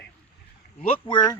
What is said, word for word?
Look where